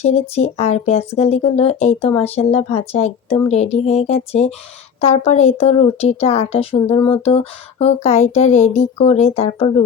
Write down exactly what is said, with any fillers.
ছেড়েছি আর পেঁয়াজকালিগুলো এই তো মাশাআল্লাহ ভাজা একদম রেডি হয়ে গেছে। তারপর এই তো রুটিটা আটা সুন্দর মতো কাইটা রেডি করে তারপর